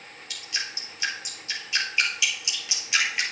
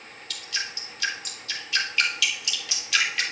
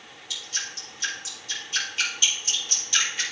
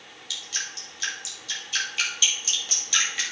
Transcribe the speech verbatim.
(no speech)